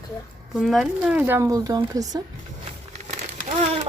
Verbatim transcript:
Bunları nereden buldun kızım?